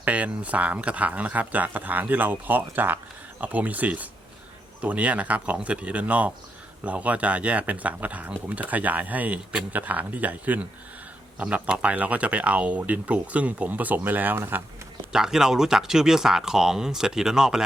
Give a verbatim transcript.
เป็นสามกระถางนะครับจากกระถางที่เราเพาะจากอะโพมิซิสตัวนี้นะครับของเศรษฐีเดินนอกเราก็จะแยกเป็นสามกระถางผมจะขยายให้เป็นกระถางที่ใหญ่ขึ้นลำดับต่อไปเราก็จะไปเอาดินปลูกซึ่งผมผสมไปแล้วนะครับจากที่เรารู้จักชื่อวิทยาศาสตร์ของเศรษฐีเดินนอกไปแล้ว